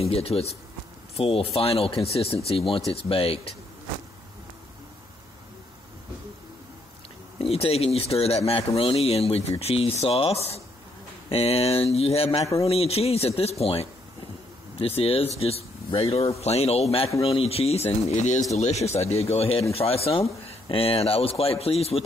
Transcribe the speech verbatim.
and get to its full final consistency once it's baked. And you take and you stir that macaroni in with your cheese sauce, and you have macaroni and cheese at this point. This is just regular plain old macaroni and cheese, and it is delicious. I did go ahead and try some, and I was quite pleased with